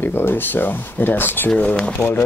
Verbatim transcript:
so it has two folders.